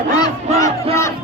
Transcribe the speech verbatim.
(no speech)